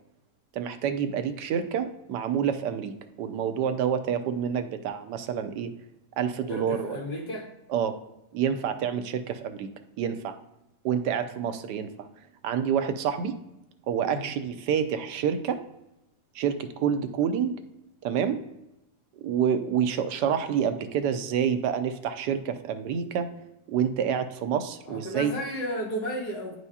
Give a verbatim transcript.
انت محتاج يبقى ليك شركة معمولة في امريكا، والموضوع دوت هياخد منك بتاع مثلا ايه ألف دولار شركة في ولا. أمريكا؟ اه ينفع تعمل شركة في امريكا، ينفع. وانت قاعد في مصر ينفع. عندي واحد صاحبي هو اكشلي فاتح شركة، شركة كولد كولينج. تمام. وشرح لي قبل كده ازاي بقى نفتح شركة في امريكا وانت قاعد في مصر، هتبقى وازاي. زي دبي أو